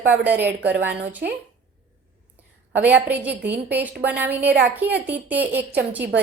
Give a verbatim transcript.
Powder add કરવાનો છે. હવે આપણે જે ગ્રીન પેસ્ટ બનાવીને રાખી હતી તે એક ચમચી ભરી